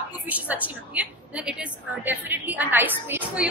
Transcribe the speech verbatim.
आपको फिशेस अच्छी लगती है, then it is uh, definitely a nice place for you.